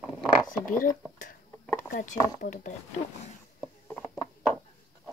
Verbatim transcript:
събират, така че е по-добре тук.